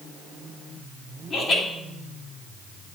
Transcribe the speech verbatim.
(no speech)